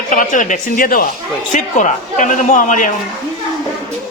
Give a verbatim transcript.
একটা বাচ্চাদের ভ্যাকসিন দিয়ে দেওয়া, সেভ করা, কেন মহামারী এখন